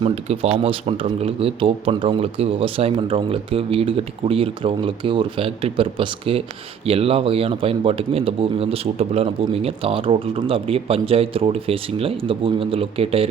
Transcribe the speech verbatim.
இன்வெஸ்ட்மெண்ட்டுக்கு, farm house பண்ணுறவங்களுக்கு, தோப்பு பண்ணுறவங்களுக்கு, விவசாயம் பண்ணுறவங்களுக்கு, வீடு கட்டி குடியிருக்கிறவங்களுக்கு, ஒரு ஃபேக்ட்ரி பர்பஸ்க்கு, எல்லா வகையான பயன்பாட்டுக்குமே இந்த பூமி வந்து சூட்டபுளான பூமிங்க. தார் ரோட்லேருந்து அப்படியே பஞ்சாயத்து ரோடு ஃபேஸிங்கில் இந்த பூமி வந்து லொக்கேட் ஆகிருக்கு.